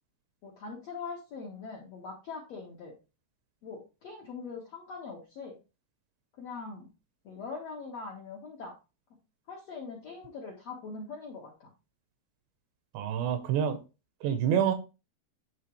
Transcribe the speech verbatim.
뭐 단체로 할 수 있는 뭐 마피아 게임들, 뭐 게임 종류 상관이 없이 그냥 여러 명이나 아니면 혼자 할 수 있는 게임들을 다 보는 편인 것 같아. 아, 그냥, 그냥 유명한